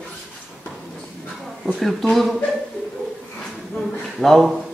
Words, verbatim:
aquilo tudo, lá o